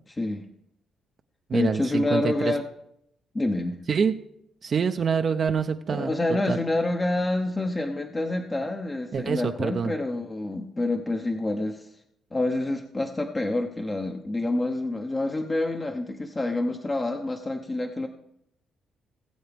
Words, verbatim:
Sí. De Mira, el hecho, es una cincuenta y tres. droga. Dime, dime. Sí, sí, es una droga no O aceptada, sea, no es total. una droga socialmente aceptada, es el Eso, alcohol, perdón. pero, pero pues igual es, a veces es hasta peor que la, digamos, yo a veces veo y la gente que está, digamos, trabada es más tranquila que lo